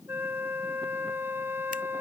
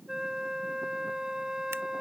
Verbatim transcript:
(no speech)